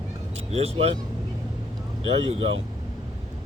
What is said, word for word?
This way? There you go.